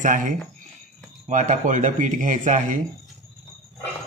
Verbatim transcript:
आहे व आता कोरडं पीठ घ्यायचं आहे।